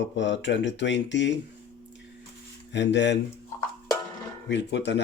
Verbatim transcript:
of uh, three hundred twenty, and then we'll put another